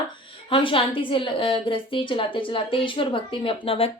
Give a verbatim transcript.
हम शांति से गृहस्थी चलाते चलाते ईश्वर भक्ति में अपना वक्त